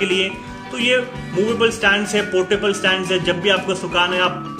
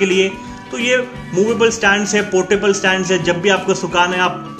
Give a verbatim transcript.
के लिए। तो ये मूवेबल स्टैंड है, पोर्टेबल स्टैंड है, जब भी आपको सुखाना है आप